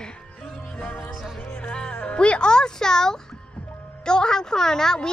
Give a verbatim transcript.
We also don't have Corona. We